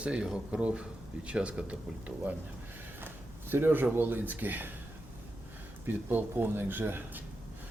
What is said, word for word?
Це його кров під час катапультування. Сережа Волинський, підполковник, вже